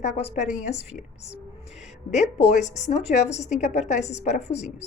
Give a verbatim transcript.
tá com as perninhas firmes. Depois, se não tiver, vocês têm que apertar esses parafusinhos.